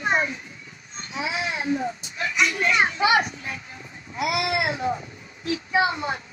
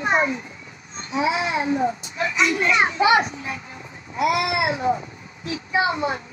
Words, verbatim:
Hello. Hello. Hello.